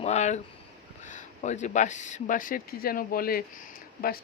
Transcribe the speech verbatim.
আর ওই যে বাঁশ বাঁশের কি যেন বলে বাঁশ